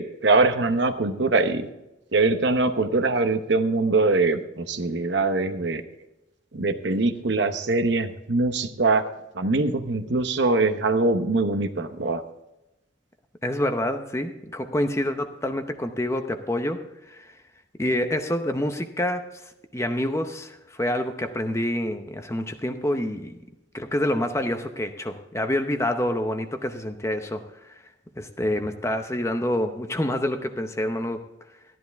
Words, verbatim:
que abres una nueva cultura y, y abrirte a una nueva cultura es abrirte a un mundo de posibilidades, de, de películas, series, música, amigos, incluso es algo muy bonito, la verdad. Es verdad, sí. Co- Coincido totalmente contigo, te apoyo. Y eso de música y amigos fue algo que aprendí hace mucho tiempo y creo que es de lo más valioso que he hecho. Ya había olvidado lo bonito que se sentía eso. Este, me estás ayudando mucho más de lo que pensé, hermano.